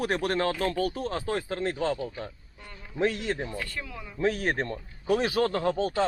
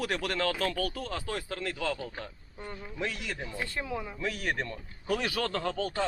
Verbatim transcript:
Буде, буде на одному болту, а з тої сторони два болта. Угу. Ми їдемо. Ми їдемо. Коли жодного болта